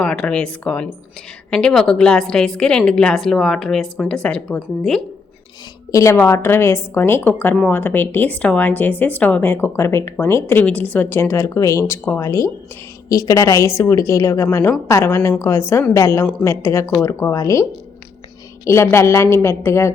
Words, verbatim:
Water వేసుకోవాలి. అంటే ఒక గ్లాస్ రైస్కి రెండు గ్లాసులు వాటర్ వేసుకుంటే సరిపోతుంది. ఇలా వాటర్ వేసుకొని కుక్కర్ మూత పెట్టి స్టవ్ ఆన్ చేసి స్టవ్ మీద కుక్కర్ పెట్టుకొని త్రీ విజిల్స్ వచ్చేంత వరకు వేయించుకోవాలి. ఇక్కడ రైస్ ఉడికేలోగా మనం పరమాన్నం కోసం బెల్లం మెత్తగా కోరుకోవాలి. ఇలా బెల్లాన్ని మెత్తగా